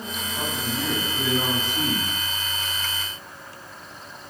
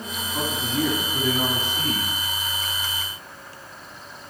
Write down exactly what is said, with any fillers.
Fucking weird, put it on the sleeve.